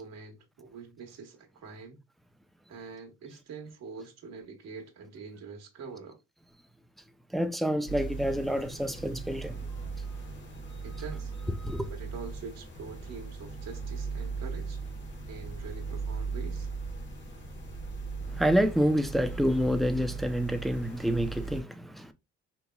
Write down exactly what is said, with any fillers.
moment witnesses a crime and is then forced to navigate a dangerous cover up. That sounds like it has a lot of suspense built in. It does, but it also explores themes of justice and courage in really profound ways. I like movies that do more than just an entertainment, they make you think.